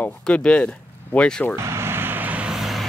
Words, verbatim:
Oh, good bid. Way short.